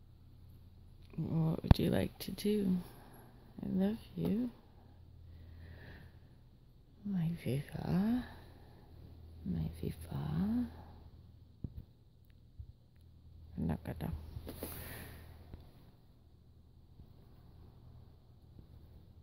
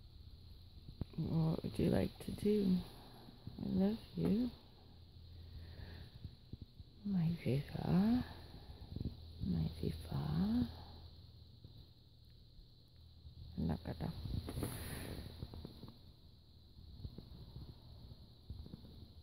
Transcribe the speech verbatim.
What would you like to do? I love you. My Viva. My Viva. Anak-anak.